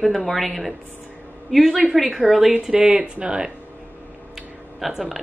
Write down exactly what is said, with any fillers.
in the morning and it's usually pretty curly. Today it's not, not so much.